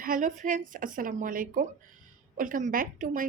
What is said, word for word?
Hello friends, আসসালামু আলাইকুম। Welcome back to my